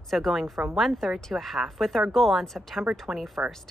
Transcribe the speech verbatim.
So going from one third to a half with our goal on September twenty-first